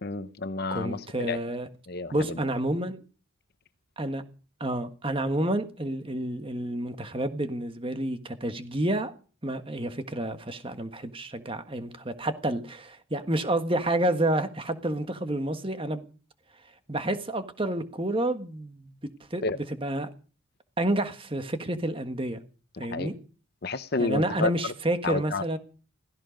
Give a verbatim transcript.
إمم، لمّا كنت مصر رجعت هي بُص، والحاجات أنا دي. عمومًا أنا آه، أنا عمومًا ال ال المنتخبات بالنسبة لي كتشجيع ما هي فكرة فاشلة، أنا ما باحبش أشجّع أي منتخبات، حتى ال يعني مش قصدي حاجة زي حتى المنتخب المصري، أنا باحس أكتر الكورة بت فرق، بتبقى أنجح في فكرة الأندية، ده حقيقي. فاهمني؟ باحس يعني أنا أنا المنتخبات مش برضه فاكر بتتعامل مع مثلًا